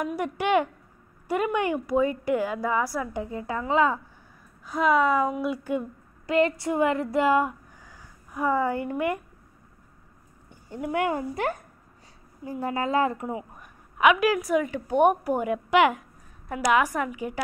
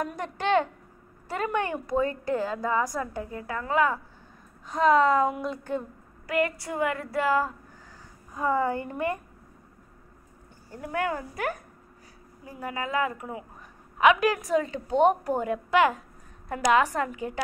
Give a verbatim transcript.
வந்துட்டு திரும்பியும் போயிட்டு அந்த ஆசான்கிட்ட கேட்டாங்களா, உங்களுக்கு பேச்சு வருதா, இனிமே இனிமே வந்து நீங்கள் நல்லா இருக்கணும் அப்படின்னு சொல்லிட்டு போக போகிறப்ப அந்த ஆசான் கேட்டாங்க,